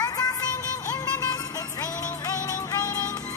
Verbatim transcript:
Birds are singing in the nest. It's raining, raining, raining.